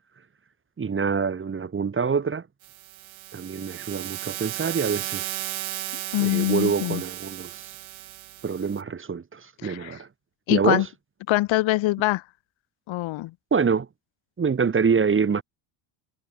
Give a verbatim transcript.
y nada de una punta a otra. También me ayuda mucho a pensar y a veces eh, vuelvo con algunos problemas resueltos de nadar. ¿Y, ¿Y cuán, cuántas veces va? Oh. Bueno, me encantaría ir más